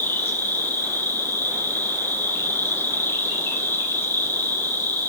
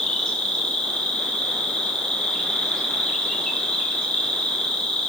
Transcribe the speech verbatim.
(no speech)